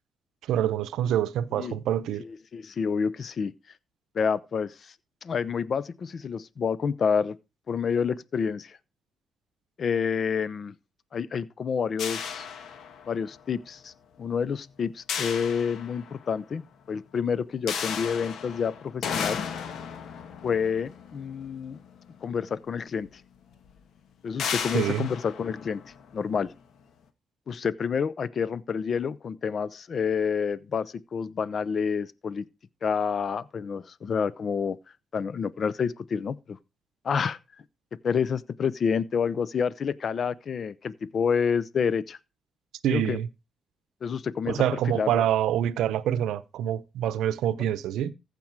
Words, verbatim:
sobre algunos consejos que me puedas Sí, compartir. sí, sí, sí, obvio que sí. Vea, pues, hay muy básicos y se los voy a contar por medio de la experiencia. Eh, hay, hay como varios, varios tips. Uno de los tips eh, muy importante, fue el primero que yo aprendí de ventas ya profesional, fue mm, conversar con el cliente. Entonces usted comienza a Sí, conversar con el cliente, normal. Usted primero hay que romper el hielo con temas eh, básicos, banales, política, pues no, o sea, como, o sea, no, no ponerse a discutir, ¿no? Pero, ah, qué pereza este presidente o algo así, a ver si le cala que, que el tipo es de derecha, ¿sí o qué? sí. Entonces usted O comienza a sea, como perfilar, para ubicar la persona, como más o menos como piensa, ¿sí?